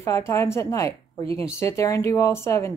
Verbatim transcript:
five times at night, or you can sit there and do all seven